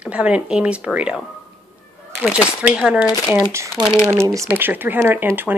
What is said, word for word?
I'm having an Amy's burrito, which is three hundred twenty, let me just make sure, three hundred twenty